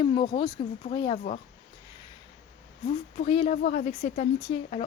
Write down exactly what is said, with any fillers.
morose que vous pourriez avoir. Vous pourriez l'avoir avec cette amitié. Alors